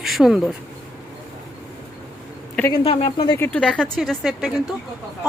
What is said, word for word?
সুন্দর। এটা কিন্তু আমি আপনাদেরকে একটু দেখাচ্ছি, এটা সেটটা কিন্তু